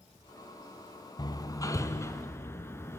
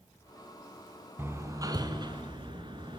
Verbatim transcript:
(no speech)